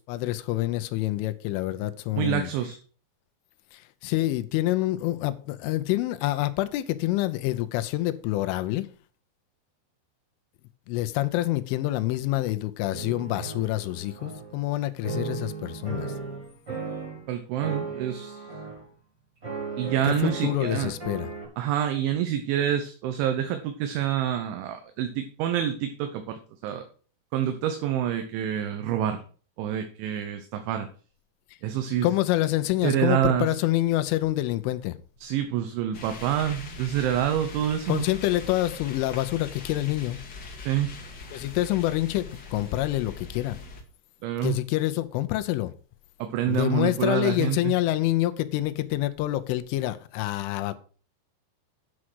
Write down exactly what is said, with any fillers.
padres jóvenes hoy en día que la verdad Muy son... laxos. Sí, tienen un... un- a- a- tienen, a- aparte de que tienen una educación deplorable, le están transmitiendo la misma de educación basura a sus hijos. ¿Cómo van a crecer esas personas? Tal cual. Es. Y ya ¿Qué ni futuro les siquiera. espera? Ajá, y ya ni siquiera es. O sea, deja tú que sea. El tic, pon el TikTok aparte. O sea, conductas como de que robar o de que estafar. Eso sí ¿Cómo es se las enseñas? ¿Cómo preparas a heredadas. un niño a ser un delincuente? Sí, pues el papá es heredado, todo eso. Consiéntele toda su- la basura que quiera el niño. Sí, Que si te hace un berrinche, cómprale lo que quiera. Que claro. si quiere eso, cómpraselo. Aprende a manipular a Demuéstrale la y gente. enséñale al niño que tiene que tener todo lo que él quiera a